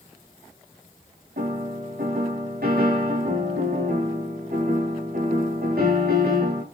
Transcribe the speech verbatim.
(no speech)